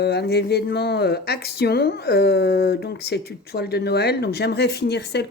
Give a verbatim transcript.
un événement euh, action, euh, donc c'est une toile de Noël, donc j'aimerais finir celle